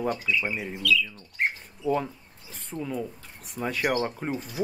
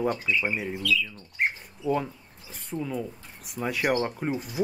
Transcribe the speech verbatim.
лапкой померить глубину. Он сунул сначала клюв в